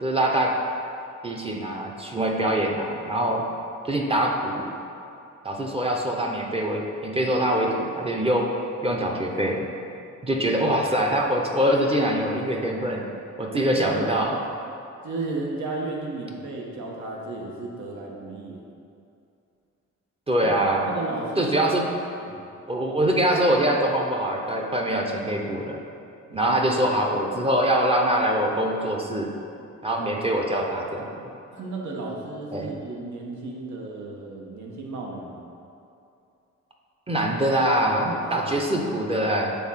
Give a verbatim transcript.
就是拉大提琴啊，巡回表演啊，然后最近打鼓，老师说要收他免费为免费收他为主，他就又不用缴学费，就觉得哇塞，他我我儿子竟然有音乐天分，我自己都想不到。就是人家愿意免费教他，这也是得来不易。对啊，最主要是我我我是跟他说我现在状况不好，快快没有钱可以付了，然后他就说好，我之后要让他来我工作室。然后免费我教他这样。那个老师是年轻的，年轻貌美。男的啦，打爵士鼓的啦。